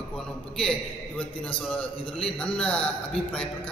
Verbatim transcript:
ಅನ್ನೋ ಬಗ್ಗೆ ಇವತ್ತಿನ ಇದರಲ್ಲಿ ನನ್ನ ಅಭಿಪ್ರಾಯ ಪ್ರಕಾರ